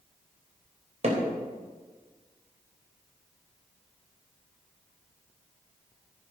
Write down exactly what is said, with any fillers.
(no speech)